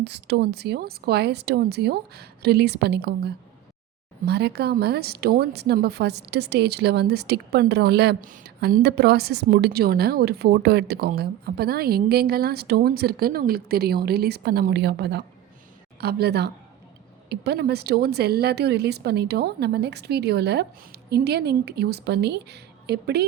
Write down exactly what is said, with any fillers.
ஸ்டோன்ஸையும் square ஸ்டோன்ஸையும் release பண்ணிக்கோங்க. மறக்காமல் stones நம்ம ஃபஸ்ட்டு ஸ்டேஜில் வந்து ஸ்டிக் பண்ணுறோம்ல, அந்த ப்ராசஸ் முடிஞ்சோன்னே ஒரு ஃபோட்டோ எடுத்துக்கோங்க. அப்போ தான் எங்கெங்கெல்லாம் ஸ்டோன்ஸ் இருக்குதுன்னு உங்களுக்கு தெரியும், ரிலீஸ் பண்ண முடியும். அப்போ தான் அவ்வளோதான். இப்போ நம்ம ஸ்டோன்ஸ் எல்லாத்தையும் ரிலீஸ் பண்ணிட்டோம். நம்ம நெக்ஸ்ட் வீடியோவில் இந்தியன் இங்க் யூஸ் பண்ணி எப்படி